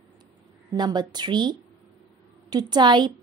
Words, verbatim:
Number three, to type